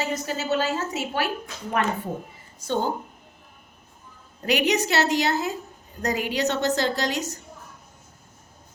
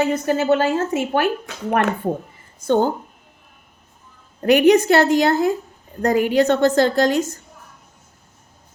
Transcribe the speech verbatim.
Use करने बोला यहाँ three point one four. So radius क्या दिया है, the radius of a circle is